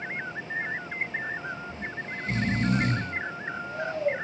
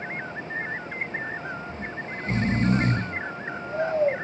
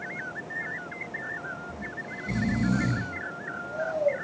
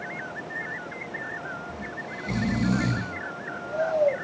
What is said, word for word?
(no speech)